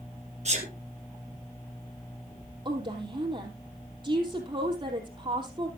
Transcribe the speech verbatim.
Oh, Diana, do you suppose that it's possible